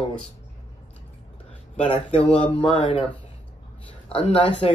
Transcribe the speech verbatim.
But I still love mine. I'm not saying